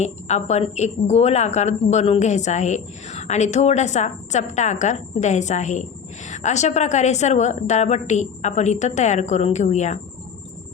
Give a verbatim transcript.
आपण एक गोल आकार बनवून घ्यायचा आहे आणि थोडासा चपटा आकार द्यायचा आहे। अशा प्रकारे सर्व दाळबट्टी आपण इथं तयार करून घेऊया।